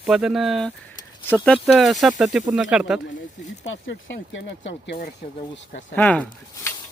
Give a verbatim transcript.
उत्पादन सतत सातत्यपूर्ण काढतात. ही पासष्ट सांगते ना चौथ्या वर्षाचा ऊस कसा. हां